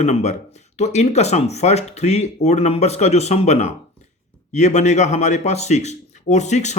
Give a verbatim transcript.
number, तो इनका सम first three odd numbers का जो सम बना ये बनेगा हमारे पास सिक्स, और सिक्स